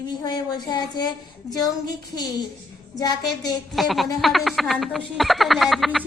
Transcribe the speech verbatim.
ready হয়ে বসে আছে জঙ্গি ক্ষীর, যাকে দেখলে মনে হবে শান্তশিষ্ট ল্যাজবি